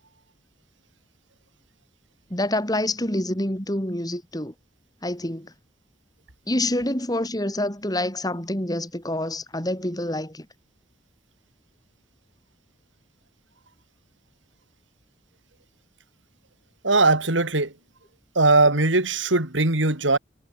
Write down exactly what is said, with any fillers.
That applies to listening to music too, I think. You shouldn't force yourself to like something just because other people like it. Ah, absolutely. Uh, music should bring you joy.